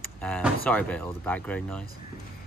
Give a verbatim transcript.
Um, sorry about all the background noise.